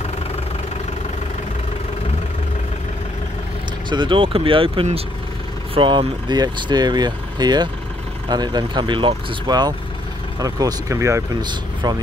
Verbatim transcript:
So the door can be opened from the exterior here, and it then can be locked as well, and of course it can be opened from the